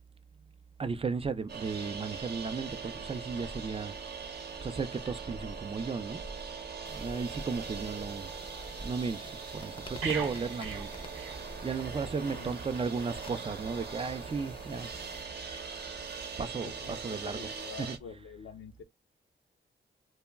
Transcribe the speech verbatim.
A diferencia de, de manejar en la mente, porque pues ahí sí ya sería pues, hacer que todos piensen como yo, ¿no? Ahí sí como que yo no, no me por eso. Prefiero oler la mente. Y a lo mejor hacerme tonto en algunas cosas, ¿no? De que, ay, sí, ya, paso, paso de largo. Leer la mente.